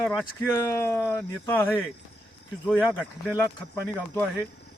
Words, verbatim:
राजकीय नेता आहे की जो या घटनेला खतपाणी घालतो आहे।